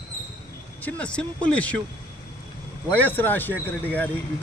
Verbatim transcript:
చిన్న simple issue YS Rajasekhara Reddy గారి